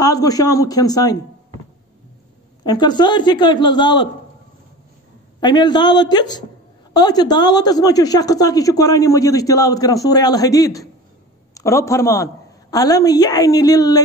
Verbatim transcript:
आज गो शाम खेन सान अम कर सारसी कट दावत अम ये दावत दिच अत दावत मह शख्स अख कुरान मजीद तिलावत कर सूरह अल हदीद रब फरमान अलम यानी